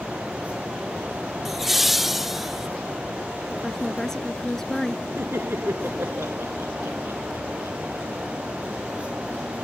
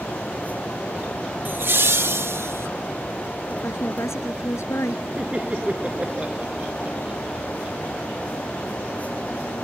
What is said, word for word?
More bicycle close by.